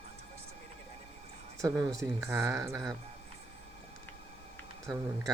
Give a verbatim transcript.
สนับสนุนสินค้านะครับสนับสนุน